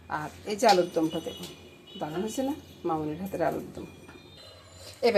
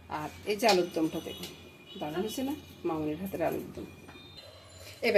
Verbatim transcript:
আর এই যে আলুর দমটা দেখুন, দারুণ হয়েছে না মামুনির হাতের আলুর দম।